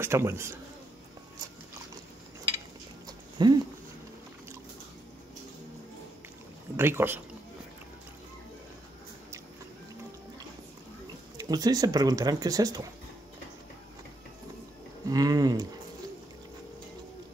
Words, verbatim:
Están buenos. Mm. Ricos. Ustedes se preguntarán qué es esto. Mmm.